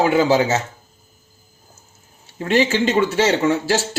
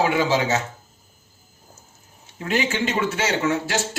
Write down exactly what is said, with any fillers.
பண்ணுறேன் பாருங்க. இப்படியே கிண்டி கொடுத்துட்டே இருக்கணும். ஜஸ்ட்